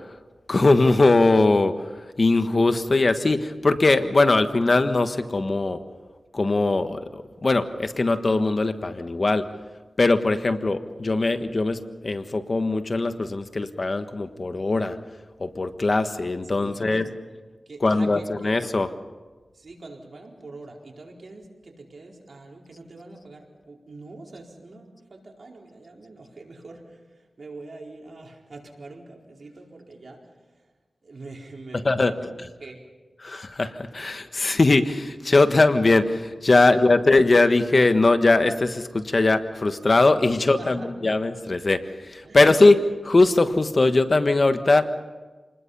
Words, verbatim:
como injusto y así, porque bueno, al final no sé cómo, cómo, bueno, es que no a todo el mundo le pagan igual, pero por ejemplo, yo me, yo me enfoco mucho en las personas que les pagan como por hora o por clase, entonces Que, cuando ajá, que, hacen eso, sí, cuando te pagan por hora y todavía quieres que te quedes a algo que no te van a pagar, o- no, o sea, es una falta, ay, no, mira, ya me enojé, mejor me voy a ir a, a tomar un cafecito porque ya me, me, me enojé. sí, yo también, ya, ya, te, ya dije, no, ya, este se escucha ya frustrado y yo también ya me estresé, pero sí, justo, justo, yo también ahorita